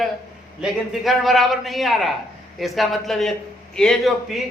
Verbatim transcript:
लेकिन विकर्ण बराबर नहीं आ रहा। इसका मतलब ये ये जो पी